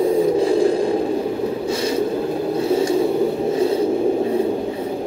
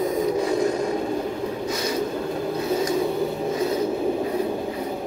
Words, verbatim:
(no speech)